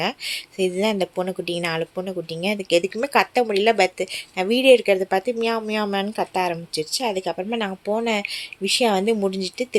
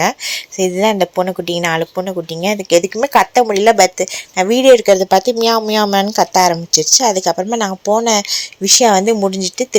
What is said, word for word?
So இதுதான் இந்த பூனைக்குட்டிங்க, நாலு பூனைக்குட்டிங்க. அதுக்கு எதுக்குமே கத்த முடியல. பட் நான் வீடியோ எடுக்கிறத பார்த்து மியா மியாமான்னு கத்த ஆரம்பிச்சிருச்சு. அதுக்கப்புறமா நாங்கள் போன விஷயம் வந்து முடிஞ்சிட்டு